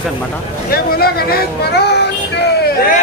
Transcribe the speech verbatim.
అనమాట.